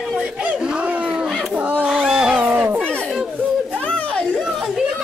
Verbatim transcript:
Oh.